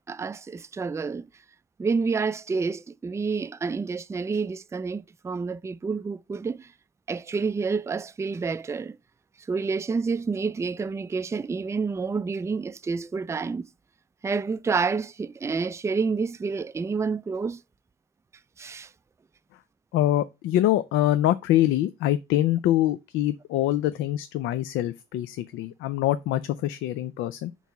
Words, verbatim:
us struggle. When we are stressed, we unintentionally disconnect from the people who could actually help us feel better. So relationships need communication even more during stressful times. Have you tried uh, sharing this with anyone close? Uh, you know, uh, not really. I tend to keep all the things to myself, basically. I'm not much of a sharing person.